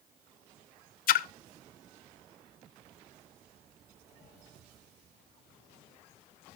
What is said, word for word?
(no speech)